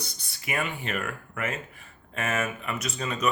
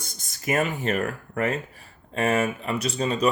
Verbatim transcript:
scan here, right? And I'm just gonna go